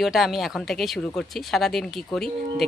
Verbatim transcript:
ভিডিওটা আমি এখন থেকেই শুরু করছি, সারাদিন কি করি দেখ।